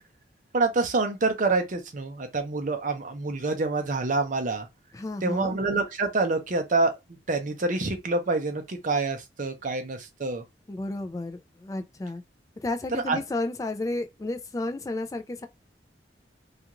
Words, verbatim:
पण आता सण तर करायचेच ना हो. आता मुलं आम मुलगा जेव्हा झाला आम्हाला, हां, तेव्हा हां. आम्हाला लक्षात आलं, की आता त्यांनी तरी शिकलं पाहिजे ना, की काय असतं, काय नसतं. बरोबर. अच्छा. तर त्यासाठी तर तुम्ही आत सण साजरे म्हणजे सण सणासारखे सा